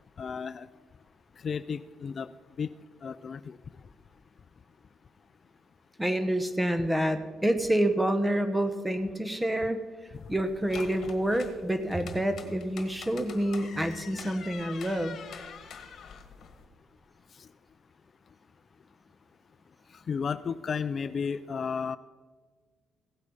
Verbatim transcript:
uh, critic in the bit uh, dramatic. I understand that it's a vulnerable thing to share your creative work, but I bet if you showed me, I'd see something I love. You are too kind, maybe. Uh,